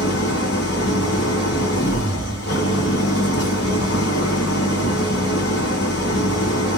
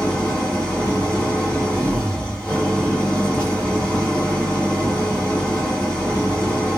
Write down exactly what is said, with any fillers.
(no speech)